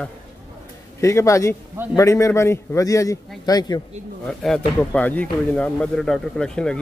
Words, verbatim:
ठीक है भाजी, बड़ी मेहरबानी, वधिया जी, थैंक यू। तो भाजी को जनाब मदर डॉक्टर कलैक्शन लगी।